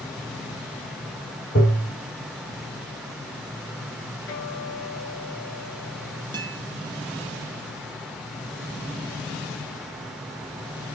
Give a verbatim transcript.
(no speech)